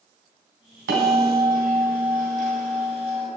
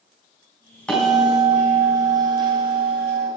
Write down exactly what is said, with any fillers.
(no speech)